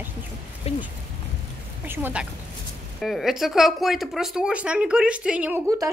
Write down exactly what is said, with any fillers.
Почему так? Это какой-то просто ужас. Она мне говорит, что я не могу